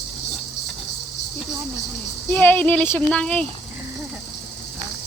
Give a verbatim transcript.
Yay, nilis yung nang eh.